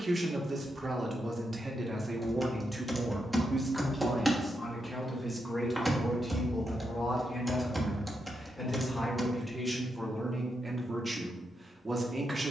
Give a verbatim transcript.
execution of this prelate was intended as a warning to more, whose compliance, on account of his great authority both abroad and at home, and his high reputation for learning and virtue, was anxious